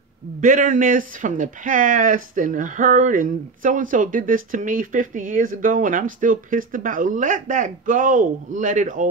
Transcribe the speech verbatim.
bitterness from the past and hurt, and so-and-so did this to me fifty years ago and I'm still pissed about. Let that go. Let it all